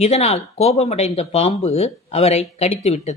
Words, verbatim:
இதனால் கோபமடைந்த பாம்பு அவரை கடித்துவிட்டது.